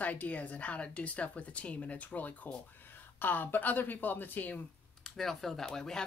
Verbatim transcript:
ideas and how to do stuff with the team, and it's really cool. Uh, but other people on the team, they don't feel that way. We have